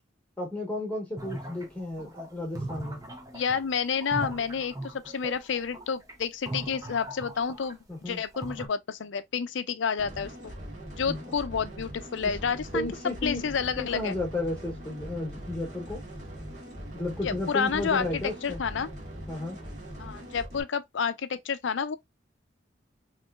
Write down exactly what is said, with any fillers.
आपने कौन कौन से फूड्स देखे हैं अ, राजस्थान में? यार मैंने ना मैंने एक तो सबसे मेरा फेवरेट तो एक सिटी के हिसाब से बताऊं तो हम्म। जयपुर मुझे बहुत पसंद है, पिंक सिटी कहा जाता है उसको। जोधपुर बहुत ब्यूटीफुल है, राजस्थान पिंक की सब सिटी प्लेसेस अलग क्यों अलग कहा है। जाता है वैसे इसको, अ, जयपुर को? मतलब कुछ जय- ऐसा पिंक पुराना जो वगैरह है क्या आर्किटेक्चर उसमें? था ना, हाँ हाँ। हाँ, जयपुर का आर्किटेक्चर था ना वो